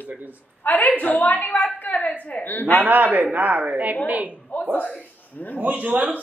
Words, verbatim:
અરે જોવાની વાત કરે છે. ના ના આવે ના આવે એક્ટિંગ. ઓ સોરી હું જોવાનું